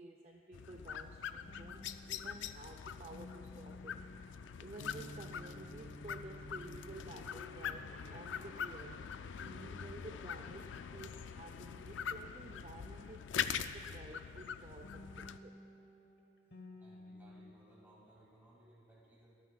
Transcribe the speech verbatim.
And people downstream don't even have the power to solve it. Even this community full of peaceful battles on the field. When the planet keeps happening, we think the environment is just the right to solve and fix it. And demanding on the long-term economic impact either.